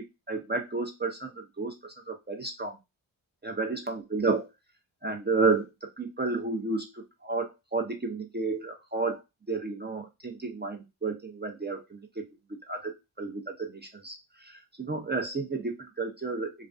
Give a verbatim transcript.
I met those persons, and those persons are very strong. They have very strong build up, and uh, the people who used to how, how they communicate, how their you know thinking mind working when they are communicating with other people, with other nations. So, you know, uh, seeing a different culture,